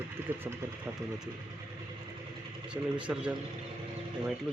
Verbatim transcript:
વ્યક્તિગત સંપર્ક થતો નથી. છેલ્લે વિસર્જન એમાં એટલું